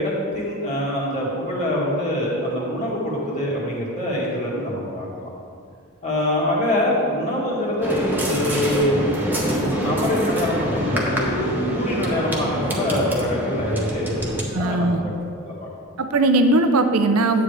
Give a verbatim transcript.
இடத்தின் அ அந்த புகழ வந்து அந்த உணவு கொடுக்குது அப்படிங்கிறத இதுலருந்து நம்ம பார்க்கலாம். ஆ ஆக உணவுங்கிறது ஒரு ஒரு நபரின் அடையாளம் மட்டும் இல்ல. ஊரின் அடையாளமாக கூட ஒரு இடத்துல இருக்கு. ஆ. நான் பார்க்குறேன். அப்ப நீங்க இன்னொன்னு பார்ப்பீங்கன்னா